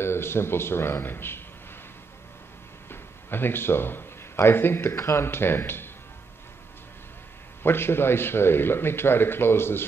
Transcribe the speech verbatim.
uh, simple surroundings. I think so. I think the content, what should I say? Let me try to close this